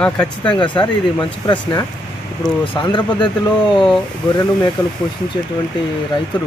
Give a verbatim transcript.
ఖచ్చితంగా సార్, ఇది మంచి ప్రశ్న. ఇప్పుడు సాంద్ర పద్ధతిలో గొర్రెలు మేకలు పోషించేటువంటి రైతులు